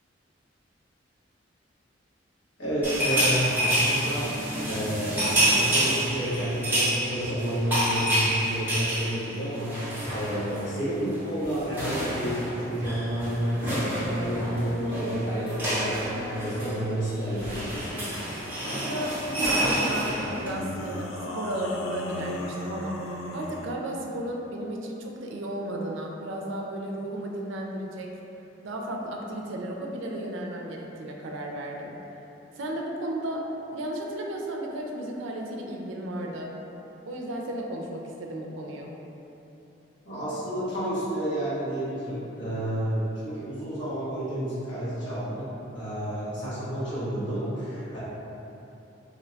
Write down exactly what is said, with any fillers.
Evet, eee, aslında, eee, şey gerçekten çok zamandır üzerine konuşuluyor ama, eee, senin bu konuda herhangi bir zamanın, eee, anıların belki de, eee, sorgulamasını önerir misin? Aslında spor ağırlıklı ilerlemiştim ama artık galiba sporun benim için çok da iyi olmadığına, biraz daha böyle ruhumu dinlendirecek, daha farklı aktivitelere, hobilere yönelmem gerektiğine karar verdim. Sen de bu konuda yanlış hatırlamıyorsam birkaç müzik aletiyle ilgin vardı. O yüzden seninle konuşmak istedim bu konuyu. Aslında tam üstüne geldin diyebilirim. Eee, çünkü uzun zaman boyunca müzik aleti çaldım. Eee, saksafon çalıyordum.